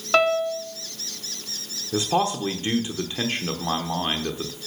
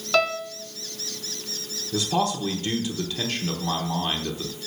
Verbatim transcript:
It was possibly due to the tension of my mind at the